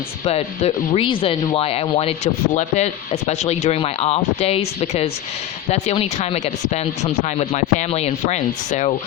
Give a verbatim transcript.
But the reason why I wanted to flip it, especially during my off days, because that's the only time I get to spend some time with my family and friends. So